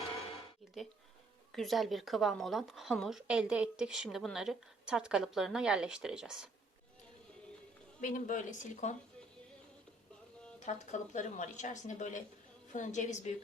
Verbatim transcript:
Güzel bir kıvamı olan hamur elde ettik. Şimdi bunları tart kalıplarına yerleştireceğiz. Benim böyle silikon tart kalıplarım var. İçerisine böyle fırın ceviz büyük